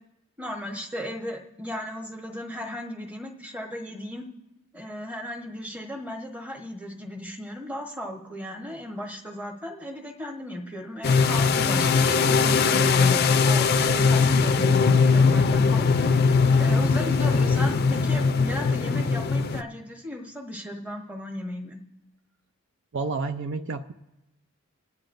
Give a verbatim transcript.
Normal, işte, evde, yani, hazırladığım herhangi bir yemek dışarıda yediğim, eee, herhangi bir şeyden bence daha iyidir gibi düşünüyorum. Daha sağlıklı, yani, en başta zaten. E, bir de kendim yapıyorum. Hem sağlıklı da oluyor, o, eee, tatlı da oluyor, lezzetli falan. Eee, o yüzden güzel oluyor. Sen peki genelde yemek yapmayı mı tercih ediyorsun yoksa dışarıdan falan yemeyi mi? Valla ben yemek yap